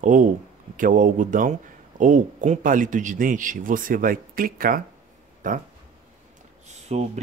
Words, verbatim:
ou que é o algodão, ou com palito de dente, você vai clicar, tá? Sobre